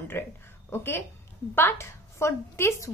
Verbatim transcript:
hundred. Okay, but for this